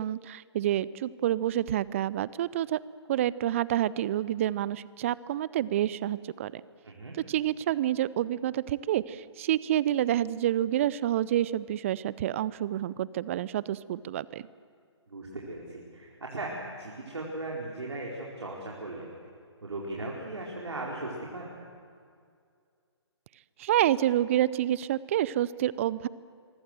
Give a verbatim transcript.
এই যে চুপ করে বসে থাকা বা ছোট থা- করে একটু হাঁটাহাঁটি রোগীদের মানসিক চাপ কমাতে বেশ সাহায্য করে। হুম, হুম। তো চিকিৎসক নিজের অভিজ্ঞতা থেকে শিখিয়ে দিলে দেখা যায় যে রোগীরা সহজে এইসব বিষয়ের সাথে অংশগ্রহণ করতে পারেন স্বতঃস্ফূর্তভাবে। বুঝতে পেরেছি। আচ্ছা, চিকিৎসকরা নিজেরা এসব চর্চা করলে রোগীরাও কি আসলে আরো স্বস্তি পান? হ্যাঁ, এই যে রোগীরা চিকিৎসককে স্বস্তির অভ্যাস